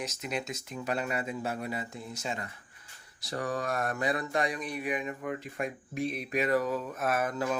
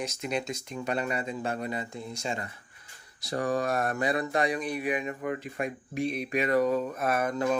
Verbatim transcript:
is tinetesting pa lang natin bago natin isara. So, uh, meron tayong A V R na forty-five B A pero uh,